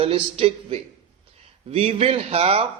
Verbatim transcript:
realistic way. We will have